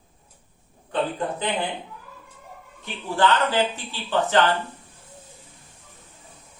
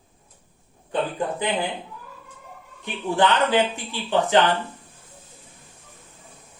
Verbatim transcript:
कवि कहते हैं कि उदार व्यक्ति की पहचान